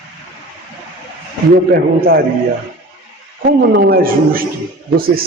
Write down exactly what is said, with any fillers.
Minha perguntaria: como não é justo você